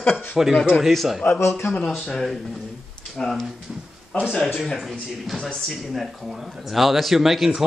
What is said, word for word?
What do you, what would he say? Uh, well, come and I'll show you. Um, obviously, I do have rings here because I sit in that corner. That's oh, that's your making corner.